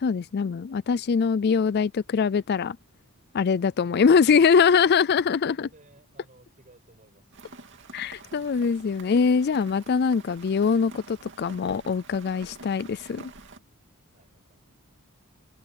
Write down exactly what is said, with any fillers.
そうです。多分、私の美容代と比べたら、あれだと思いますけど。全然、あの、違うと思います。そうですよね。えーじゃあまたなんか美容のこととかもお伺いしたいです。はい、また。